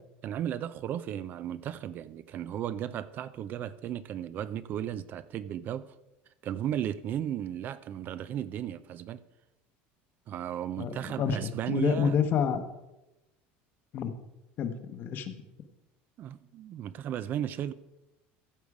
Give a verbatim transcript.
كان عامل أداء خرافي مع المنتخب، يعني كان هو الجبهة بتاعته والجبهة التانية كان الواد نيكو ويليامز بتاع التيك بالباو. كانوا هما الاتنين لا كانوا مدغدغين الدنيا في اسبانيا. آه، ما منتخب تفهمش، مدا- اسبانيا. مدافع. مم. كمل معلش. آه، منتخب اسبانيا شايله.